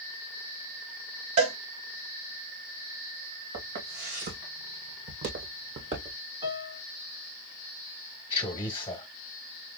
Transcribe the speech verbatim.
Choriza.